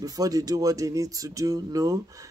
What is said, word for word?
before they do what they need to do. No,